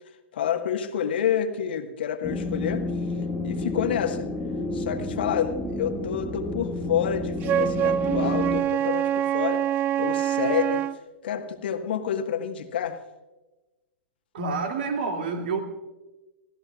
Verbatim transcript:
Falaram pra eu escolher, que, que era pra eu escolher, e ficou nessa. Só que te falar, eu tô, tô por fora de fitness atual, tô totalmente por fora, ou sério. Cara, tu tem alguma coisa pra me indicar? Claro, meu irmão, eu, eu